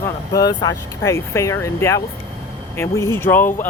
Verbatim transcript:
on a bus. I paid fare in Dallas, and we he drove